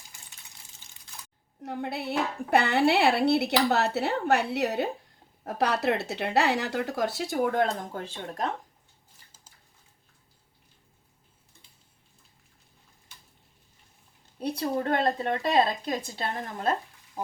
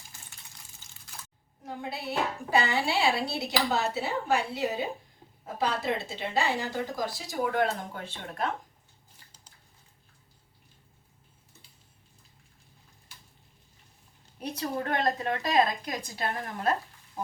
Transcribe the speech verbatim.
നമ്മുടെ ഈ പാന് ഇറങ്ങിയിരിക്കാൻ പാകത്തിന് വലിയൊരു പാത്രം എടുത്തിട്ടുണ്ട്. അതിനകത്തോട്ട് കുറച്ച് ചൂടുവെള്ളം നമുക്ക് ഒഴിച്ചു കൊടുക്കാം. ഈ ചൂടുവെള്ളത്തിലോട്ട് ഇറക്കി വെച്ചിട്ടാണ് നമ്മൾ